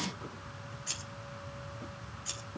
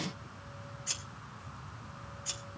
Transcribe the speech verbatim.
(no speech)